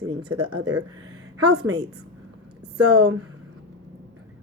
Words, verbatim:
to the other housemates. So